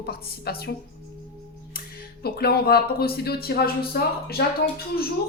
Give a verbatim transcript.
participation. Donc là, on va procéder au tirage au sort. J'attends toujours